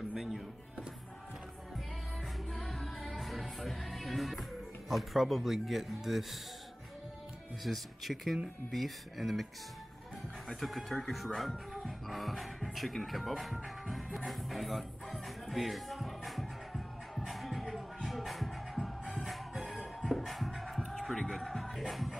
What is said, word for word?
menu. I'll probably get this. This is chicken, beef, and a mix. I took a Turkish wrap, uh, chicken kebab, and I got beer. It's pretty good.